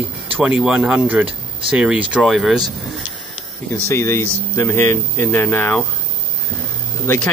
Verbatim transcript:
twenty-one hundred series drivers. You can see these them here in there now. They came